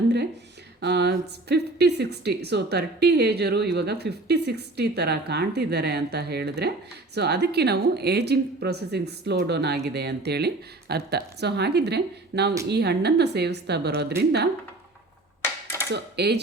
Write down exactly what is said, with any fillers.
ಅಂದರೆ fifty sixty so thirty ಏಜರು ಇವಾಗ fifty sixty ಥರ ಕಾಣ್ತಿದ್ದಾರೆ ಅಂತ ಹೇಳಿದ್ರೆ ಸೊ ಅದಕ್ಕೆ ನಾವು ಏಜಿಂಗ್ ಪ್ರೊಸೆಸಿಂಗ್ ಸ್ಲೋ ಡೌನ್ ಆಗಿದೆ ಅಂಥೇಳಿ ಅರ್ಥ. ಸೊ ಹಾಗಿದ್ರೆ ನಾವು ಈ ಹಣ್ಣನ್ನು ಸೇವಿಸ್ತಾ ಬರೋದ್ರಿಂದ ಸೊ ಏಜ್